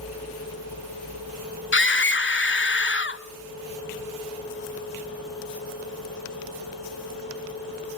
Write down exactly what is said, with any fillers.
(no speech)